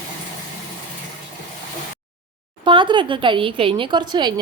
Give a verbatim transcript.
പാത്രമൊക്കെ കഴുകി കഴിഞ്ഞ് കുറച്ച് കഴിഞ്ഞ്